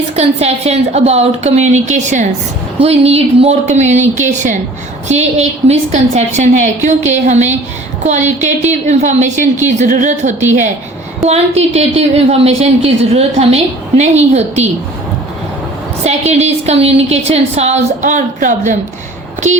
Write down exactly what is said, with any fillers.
misconceptions about communications. We need more communication. ये एक misconception है क्योंकि हमें क्वालिटेटिव इंफॉर्मेशन की ज़रूरत होती है, क्वांटिटेटिव इंफॉर्मेशन की ज़रूरत हमें नहीं होती. Second is communication solves our problem. Key